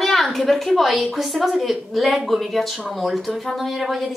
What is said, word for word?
E anche perché poi queste cose che leggo mi piacciono molto, mi fanno venire voglia di